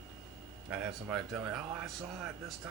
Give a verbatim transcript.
I had somebody tell me, oh, I saw it this time.